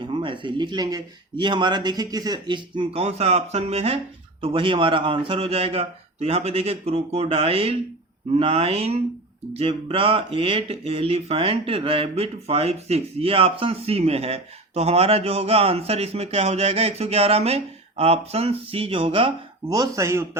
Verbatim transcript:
हम ऐसे लिख लेंगे। ये हमारा देखिए किस इस कौन सा ऑप्शन में है, तो वही हमारा आंसर हो जाएगा। तो यहाँ पे देखिए crocodile, nine, zebra, eight, elephant, rabbit, five, six, ये ऑप्शन सी में है। तो हमारा जो होगा आंसर इसमें क्या हो जाएगा एक सौ ग्यारह में, ऑप्शन सी जो होगा वो सही उत्तर